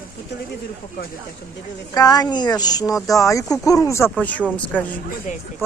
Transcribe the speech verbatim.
По телевізору покажуть, щоб дивилися. Звісно, да. І кукуруза по чому, скажіть? По десять.